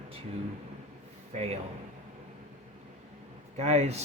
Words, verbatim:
to fail. Guys,